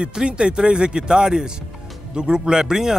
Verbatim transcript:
trinta e três hectares do Grupo Lebrinha.